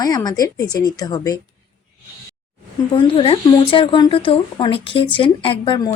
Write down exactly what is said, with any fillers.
আমাদের ভেজে নিতে হবে। বন্ধুরা, মোচার ঘন্ট তো অনেক খেয়েছেন। একবার